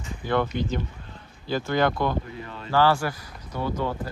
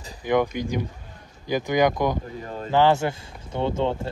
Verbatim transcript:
Jo, vidím. Je tu jako název tohoto